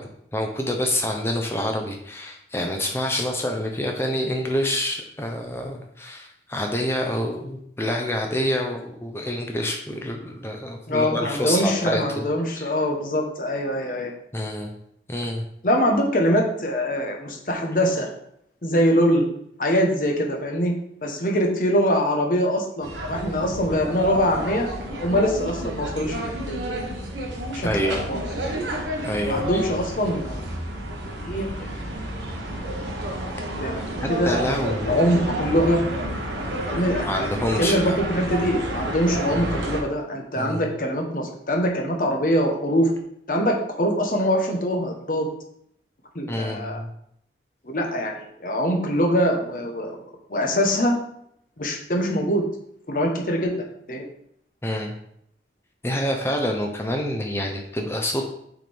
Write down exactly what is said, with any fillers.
موجودة بس عندنا في العربي. يعني ما تسمعش مثلا إن في أغاني إنجليش آه، عادية أو بلهجة عادية وإنجليش اه، باللغة ما الفصحى عندهمش ما بتاعتهم. عندهمش اه بالظبط، ايوه ايوه ايوه. مم. مم. لا، ما عندهم كلمات آه، مستحدثة زي لول، حاجات زي كده فاهمني. بس فكرة في لغة عربية أصلا أو إحنا أصلا غيرناها لغة عامية، هم لسه أصلا ما وصلوش للحتة دي بشكل عام أيوه خالص. ما أيوه. عندهمش أصلا حتى كده لو عمق في اللغة. ما عندهمش بتكلم برضه لا. في الحتة دي، ما عندهمش عمق في اللغة. ده أنت مم. عندك كلمات مصر، أنت عندك كلمات عربية وحروف، أنت عندك حروف أصلا هو ما بيعرفش ينطقوها، الضاد وال- مم. ولا يعني عمق اللغة و... و... وأساسها مش ده مش موجود في لغات كتيرة جدا قدام. مم. دي حقيقة فعلا، وكمان يعني بتبقى صوت